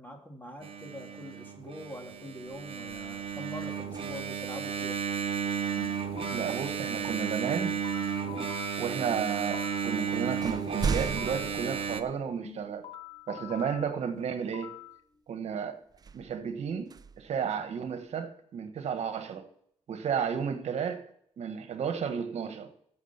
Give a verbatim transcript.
معاكم ميعاد كده كل أسبوع والّا كل يوم والّا كام مرّة في الأسبوع بتلعبوا فيها؟ لأ بُص إحنا كنا زمان وإحنا كنا كلنا كنا في كليات، دلوقتي كلنا اتخرّجنا وبنشتغل، بس زمان بقى كنا بنعمل إيه، كنا مثبّتين ساعة يوم السبت من تسعة ل10 وساعة يوم التلات من حداشر ل12.